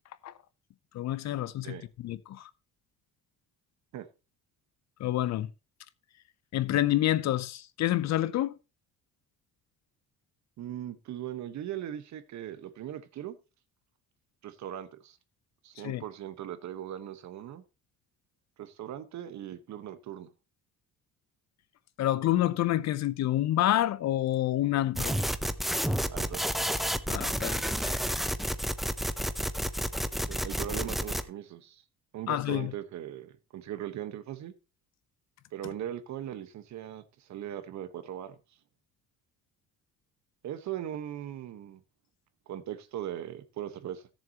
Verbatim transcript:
Por alguna extraña razón sentí Sí. un eco. Pero bueno, emprendimientos. ¿Quieres empezarle tú? Mm, pues bueno, yo ya le dije que lo primero que quiero, restaurantes. cien Sí. por ciento le traigo ganas a uno. Restaurante y club nocturno. Pero club nocturno, ¿en qué sentido? ¿Un bar o un antro? El problema son los permisos. Un Ah, sí. restaurante se consigue relativamente fácil, pero vender alcohol, la licencia te sale arriba de cuatro varos. Eso en un contexto de pura cerveza.